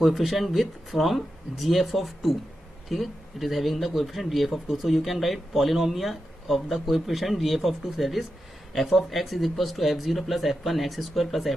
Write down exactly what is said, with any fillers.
coefficient with from G F of two. ठीक है, it is having the coefficient G F of two. So you can write polynomial of the coefficient G F of two, that is f of x is equals to f zero plus f one x square plus f